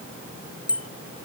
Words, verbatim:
(no speech)